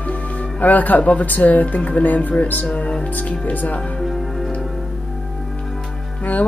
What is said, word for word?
I really can't bother to think of a name for it, so just keep it as that. Uh,